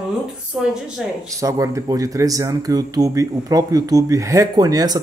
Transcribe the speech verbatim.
Muito sonho de gente. Só agora, depois de treze anos, que o YouTube, o próprio YouTube reconhece a